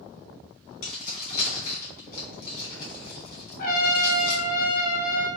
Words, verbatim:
(no speech)